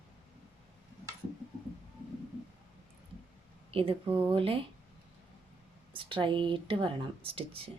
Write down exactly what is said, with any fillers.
ഇതുപോലെ സ്ട്രൈറ്റ് വരണം സ്റ്റിച്ച്.